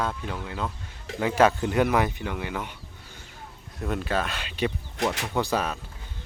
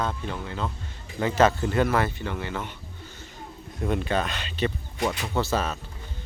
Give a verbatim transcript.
พี่น้องเลยเนาะหลังจากขึ้นเฮือนใหม่พี่น้องเลยเนาะเพิ่นก็เก็บกวาดทำความสะอาด